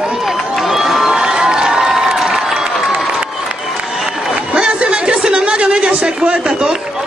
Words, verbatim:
Nagyon szépen köszönöm, nagyon ügyesek voltatok.